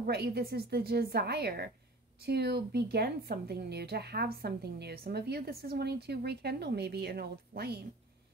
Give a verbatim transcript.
Right, this is the desire to begin something new, to have something new. Some of you, this is wanting to rekindle maybe an old flame.